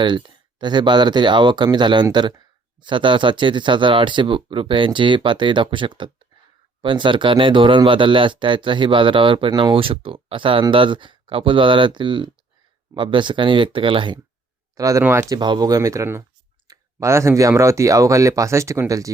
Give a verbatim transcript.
ठरेल. तसेच बाजारातील आवक कमी झाल्यानंतर सात हजार सातशे ते सात हजार आठशे रुपयांचीही पातळी दाखवू शकतात. पण सरकारने धोरण बदलल्यास त्याचाही बाजारावर परिणाम होऊ शकतो, असा अंदाज कापूस बाजारातील अभ्यासकांनी व्यक्त केला आहे. चला तर मग आजचे भाव बघूया मित्रांनो. बाजार समिती अमरावती आवक आलेली पासष्ट क्विंटलची